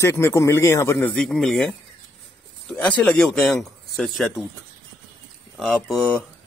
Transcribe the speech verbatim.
एक मेरे को मिल गए, यहाँ पर नजदीक में मिल गए। तो ऐसे लगे होते हैं शहतूत। आप